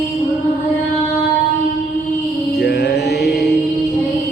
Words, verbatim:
जय